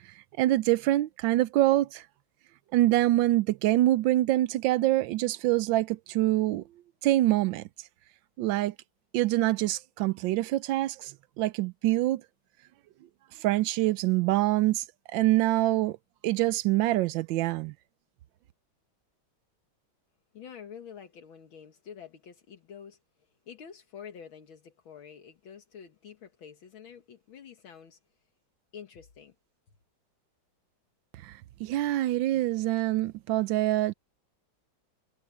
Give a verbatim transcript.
and a different kind of growth. And then when the game will bring them together, it just feels like a true team moment. Like you do not just complete a few tasks, like you build friendships and bonds, and now it just matters at the end. You know, I really like it when games do that because it goes it goes further than just decor. It it goes to deeper places, and it, it really sounds interesting. Yeah, it is. And Paldea